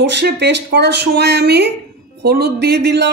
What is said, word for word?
সর্ষে পেস্ট করার সময় আমি হলুদ দিয়ে দিলাম